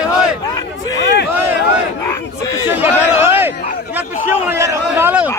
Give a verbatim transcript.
ਪਿੱਛੇ ਹੋਣਾ ਯਾਰ